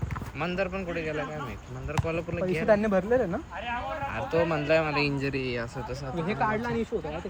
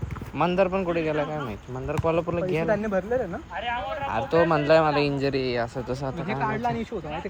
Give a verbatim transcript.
मंदार पण कुठे गेला काय माहिती. मंदार कोल्हापूरला गेला. त्यांनी भरलेलं ना. अरे तो म्हणलाय मला इंजरी असं तसं. हे काढला आणि इश्यू होता. ते